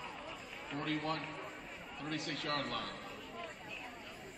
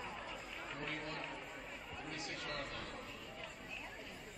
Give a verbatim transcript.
forty-one, thirty-six yard line.